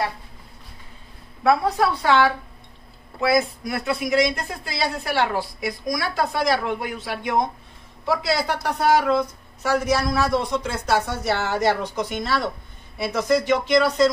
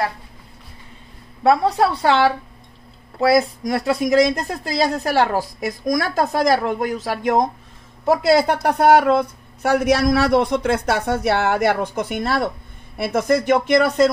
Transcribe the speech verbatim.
Vamos a usar, pues, nuestros ingredientes estrellas es el arroz. Es una taza de arroz voy a usar yo, porque de esta taza de arroz saldrían unas dos o tres tazas ya de arroz cocinado. Entonces yo quiero hacer